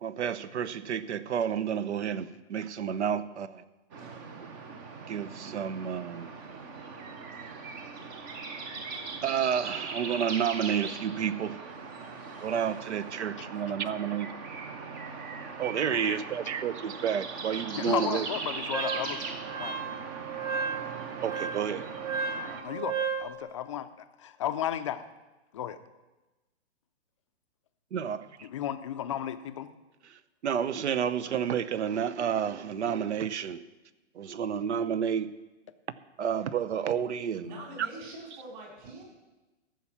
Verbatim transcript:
While Pastor Percy take that call, I'm going to go ahead and make some announce, uh, give some, uh, uh, I'm going to nominate a few people. Go down to that church. I'm going to nominate. Oh, there he is. Pastor Percy's back. While you was going away. Okay, go ahead. No, you go. I was, I was, I was winding down. Go ahead. No. You going you going to nominate people? No, I was saying I was going to make an, uh, a nomination. I was going to nominate uh, Brother Odie and. Nomination for my kid?